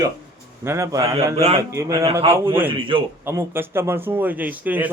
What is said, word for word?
ના ના પણ આનંદ કેમેરામાં આવવું જોઈએ. અમુક કસ્ટમર શું હોય છે સ્ક્રીન